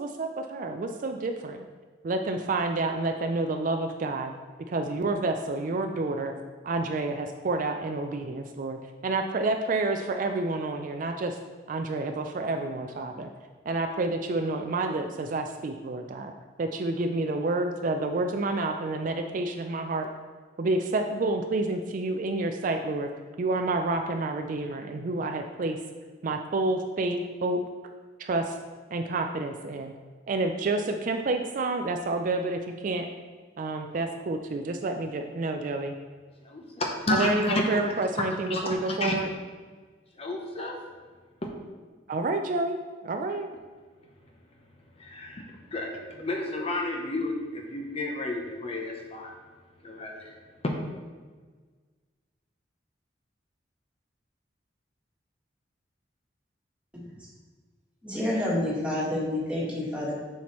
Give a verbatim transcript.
What's up with her? What's so different? Let them find out and let them know the love of God because your vessel, your daughter, Andrea, has poured out in obedience, Lord. And I pray that prayer is for everyone on here, not just Andrea, but for everyone, Father. And I pray that you anoint my lips as I speak, Lord God, that you would give me the words, the, the words of my mouth and the meditation of my heart will be acceptable and pleasing to you in your sight, Lord. You are my rock and my redeemer, in who I have placed my full faith, hope, trust, and confidence in. And if Joseph can play the song, that's all good, but if you can't, um, that's cool too. Just let me know, Joey. Are there any more prayer requests or anything before we go forward? Joseph? All right, Joey. All right. Good. Mister Ronnie, if you, if you get ready to pray, that's fine. Go right ahead. Dear Heavenly Father, we thank you, Father.